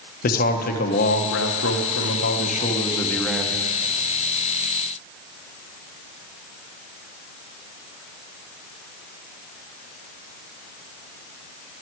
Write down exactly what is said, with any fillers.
They saw him take a long breath from from above his shoulders as he ran.